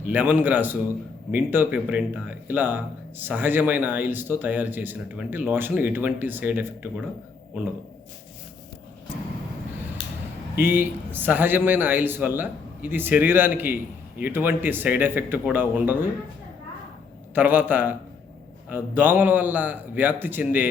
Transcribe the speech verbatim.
Lemon grass, Minto పెపరింటా ఇలా సహజమైన ఆయిల్స్తో తయారు చేసినటువంటి లోషన్ ఎటువంటి సైడ్ ఎఫెక్ట్ కూడా ఉండదు. ఈ సహజమైన ఆయిల్స్ వల్ల ఇది శరీరానికి ఎటువంటి సైడ్ ఎఫెక్ట్ కూడా ఉండదు. తర్వాత దోమల వల్ల వ్యాప్తి చెందే